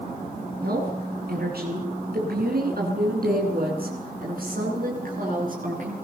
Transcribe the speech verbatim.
Health, energy, the beauty of noonday woods and sunlit clouds are